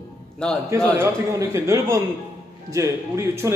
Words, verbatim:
나, 그래서 나 내가 같은 경우는 이렇게 넓은 이제 우리 유치원에